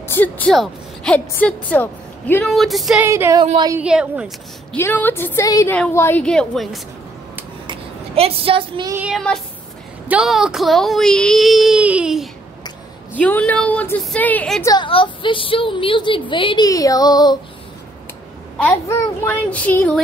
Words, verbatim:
to head to toe. You know what to say then why you get wings. You know what to say then why you get wings. It's just me and my dog Chloe. You know what to say. It's an official music video. Ever when she